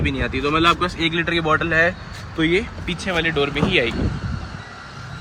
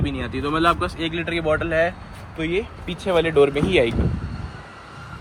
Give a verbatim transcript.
भी नहीं आती। तो मतलब आपके पास एक लीटर की बॉटल है तो ये पीछे वाले डोर में ही आएगी।